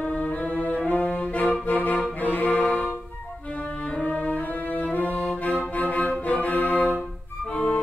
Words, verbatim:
(no speech)